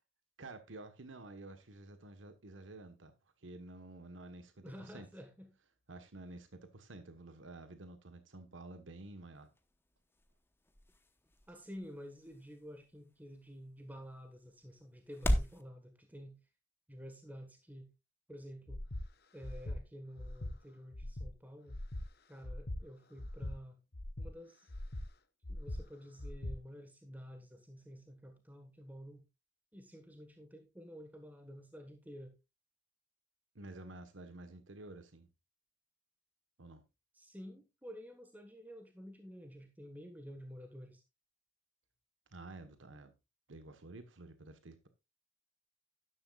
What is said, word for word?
Cara, pior que não, aí eu acho que já estão exagerando, tá? Porque não, não é nem cinquenta por cento. Nossa. Acho que não é nem cinquenta por cento. A vida noturna de São Paulo é bem maior. Assim, mas eu digo, acho que em quesito de, de baladas, assim, sabe? De ter bastante balada, porque tem diversas cidades que, por exemplo, é, aqui no interior de São Paulo, cara, eu fui pra uma das, você pode dizer, maiores cidades, assim, sem ser a capital, que é Bauru, e simplesmente não tem uma única balada na cidade inteira. Mas é uma cidade mais interior, assim. Ou não? Sim, porém é uma cidade relativamente grande, acho que tem meio milhão de moradores. Ah, é, do, tá, é, é igual a Floripa. Floripa deve ter